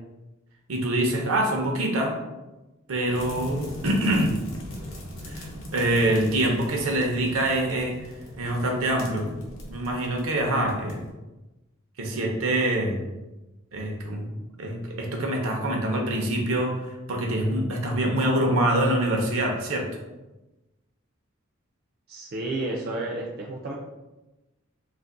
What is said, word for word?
Y tú dices, ah, son poquitas, pero el tiempo que se le dedica es, es- es bastante amplio. Me imagino que, ajá, que, que siete, eh, que un- eh, que esto que me estabas comentando al principio, porque tienes, un- estás bien muy abrumado en la universidad, ¿cierto? Sí, eso es, este, justamente.